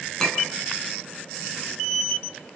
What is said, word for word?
(no speech)